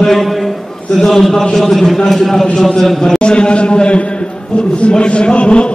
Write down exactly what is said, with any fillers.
sezonu dwa tysiące piętnaście dwa tysiące dwadzieścia. Tutaj symboliczny powrót.